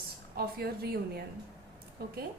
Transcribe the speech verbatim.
of your reunion. Okay.